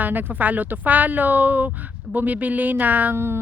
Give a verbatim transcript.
nagpa-follow to follow, bumibili ng